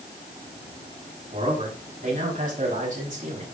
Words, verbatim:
Moreover, they now pass their lives in stealing.